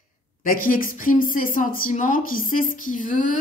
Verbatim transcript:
bah, qui exprime ses sentiments, qui sait ce qu'il veut.